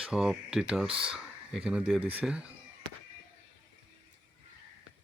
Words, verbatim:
সব ডিটেলস এখানে দিয়ে দিছে।